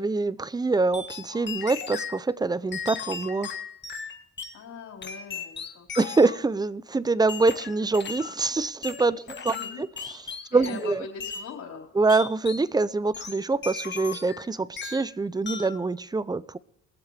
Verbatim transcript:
J'avais pris, heu, en pitié une mouette parce qu'en fait, elle avait une patte en moins. Ah ouais, d'accord. C'était la mouette unijambiste, je sais pas d'où ça venait. Et elle revenait souvent alors? Ouais, elle revenait quasiment tous les jours parce que j'ai je l'avais prise en pitié, je lui donnais de la nourriture, heu, pour